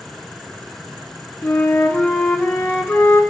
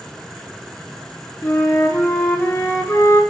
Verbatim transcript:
(no speech)